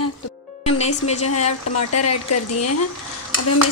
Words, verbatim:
तो हमने इसमें जो है अब टमाटर ऐड कर दिए हैं। अब हम